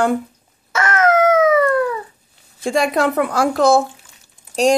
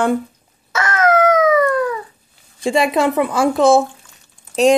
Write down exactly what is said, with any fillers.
Um, ah! Did that come from Uncle